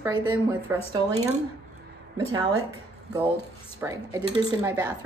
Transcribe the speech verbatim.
Spray them with Rust-Oleum Metallic Gold Spray. I did this in my bathroom.